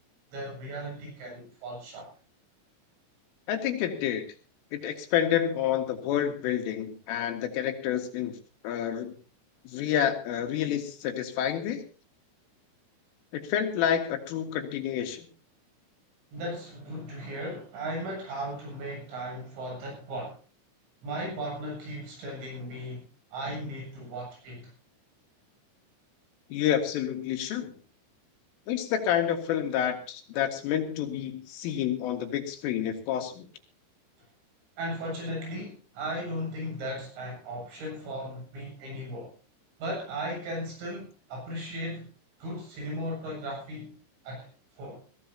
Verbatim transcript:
the reality can fall short. I think it did. It expanded on the world building and the characters in uh, rea- uh, really satisfying way. It felt like a true continuation. That's good to hear. I might have to make time for that one. My partner keeps telling me I need to watch it. You absolutely should. It's the kind of film that that's meant to be seen on the big screen if possible. Unfortunately, I don't think that's an option for me anymore. But I can still appreciate good cinematography at home.